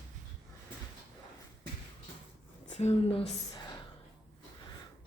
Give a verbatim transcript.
Це у нас